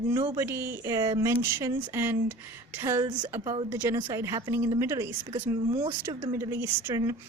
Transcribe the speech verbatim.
nobody uh, mentions and tells about the genocide happening in the Middle East, because most of the Middle Eastern